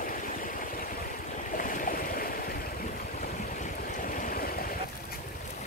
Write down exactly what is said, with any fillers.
(no speech)